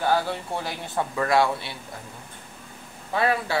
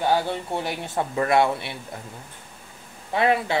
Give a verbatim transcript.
Gagawin kulay niya sa brown and ano, parang dark.